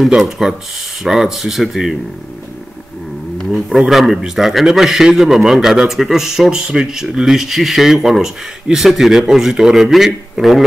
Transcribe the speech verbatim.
უნდა ვთქვათ, რაღაც ისეთი პროგრამების დაყენება შეიძლება მან გადაწყვიტოს source list-ში შეიყვანოს ისეთი რეპოზიტორები, რომლებიც